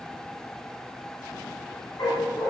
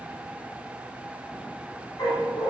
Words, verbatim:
(no speech)